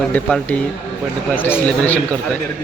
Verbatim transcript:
Birthday party birthday party celebration करतोय.